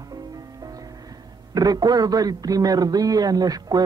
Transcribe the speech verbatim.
Recuerdo el primer día en la escuela.